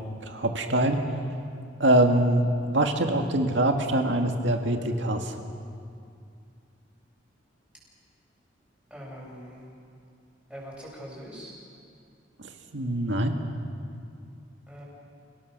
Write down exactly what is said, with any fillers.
Grabstein. Ähm, was steht auf dem Grabstein eines Diabetikers? Ähm, er war zuckersüß. Nein. Äh,